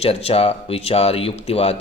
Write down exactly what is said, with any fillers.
चर्चा, विचार, युक्तिवाद